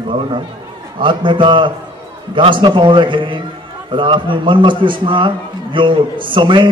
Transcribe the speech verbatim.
भावना आत्मीयता गाँच्न पाउँदाखेरि र आफ्नो मन मस्तिष्कमा यो समय